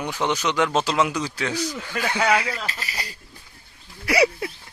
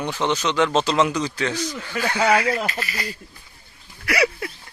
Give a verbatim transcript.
সদস্যদের বোতল ভাঙতে করতে